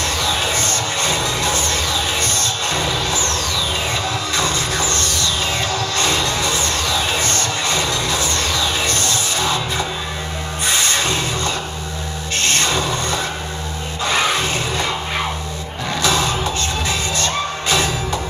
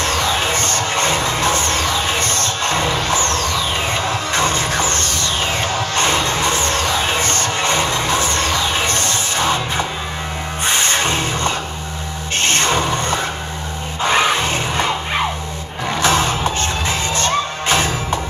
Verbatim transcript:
(no speech)